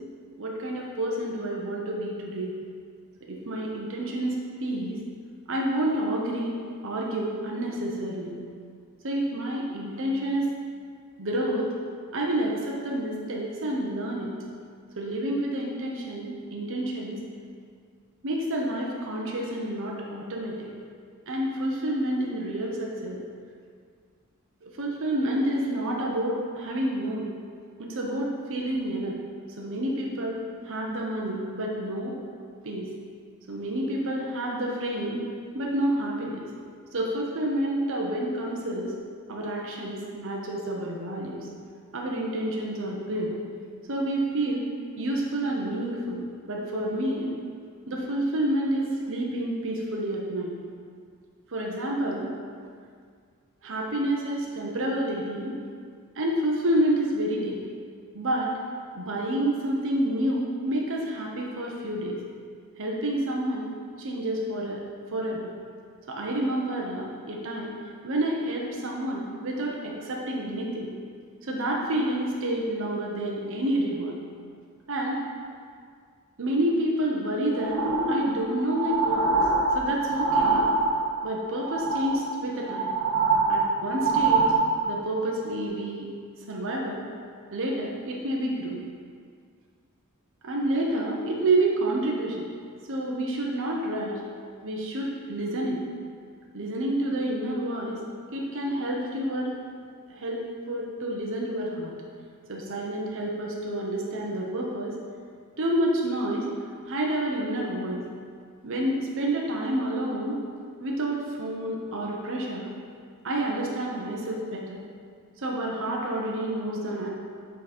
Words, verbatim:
what kind of person do I want to be today? So if my intention is peace, I won't agree, argue unnecessarily. So if my intention is growth, I will accept the mistakes and learn it. So living with the intention, intentions makes the life conscious and not automatic. And fulfillment in real success. Fulfillment is not about having more, it's about feeling enough. So many people have the money but no peace. So many people have the fame but no happiness. So fulfillment uh, when comes is our actions matches our values. Our intentions are clear. So we feel useful and meaningful. But for me, the fulfillment is sleeping peacefully at night. For example, happiness is temporary and fulfillment is very deep. But buying something new makes us happy for a few days. Helping someone changes forever. forever. So I remember uh, a time when I helped someone without accepting anything. So that feeling stayed longer than any reward. And many people worry that I don't know my purpose. So that's okay. But purpose changed with the time. At one stage, the purpose may be survival. Later, it may be growth. And later, it may be contribution. So we should not rush. We should listen. Listening to the inner voice, it can help your help to listen your heart. So silence help us to understand the purpose. Too much noise hide our inner voice. When we spend a time alone without phone or pressure, I understand myself better. So our heart already knows the